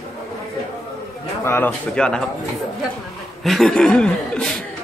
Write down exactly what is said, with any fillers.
มาเราสุดยอดนะครับ